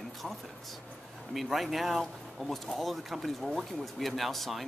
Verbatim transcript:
and confidence. I mean, right now, almost all of the companies we're working with, we have now signed